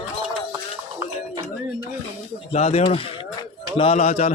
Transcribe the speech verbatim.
ਲਾ ਦੇ ਹੁਣ ਲਾ ਲਾ ਚੱਲ